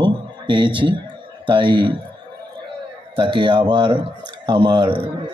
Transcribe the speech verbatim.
পেয়েছি, তাই তাকে আবার আমার